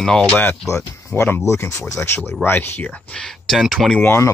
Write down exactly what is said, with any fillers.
and all that, but what I'm looking for is actually right here. ten twenty-one